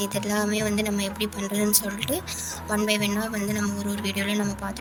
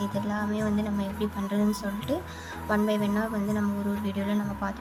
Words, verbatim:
இதெல்லாமே வந்து நம்ம எப்படி பண்ணுறதுன்னு சொல்லிட்டு ஒன் பை ஒன்னாக வந்து நம்ம ஒரு ஒரு வீடியோவில் நம்ம பார்த்து